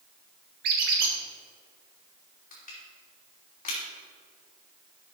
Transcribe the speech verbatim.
(no speech)